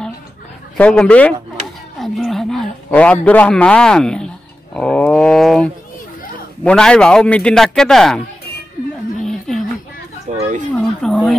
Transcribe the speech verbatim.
Sokumbi? Abdurrahman. Oh, Abdurrahman. Oh. Bunai bau meeting dak kita.